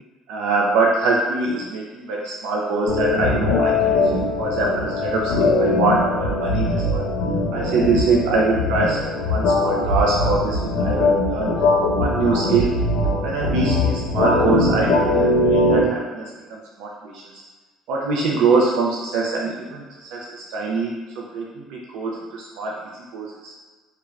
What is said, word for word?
Uh, but healthily is making very small goals that I know I can achieve. For example, instead of saying I want to earn money this month, I say this week I will try seven months for a class, or this week I will learn one new skill. When I meet these small goals, I uh, believe that happiness becomes motivations. Motivation grows from success, and even success is tiny. So breaking big goals into small, easy goals is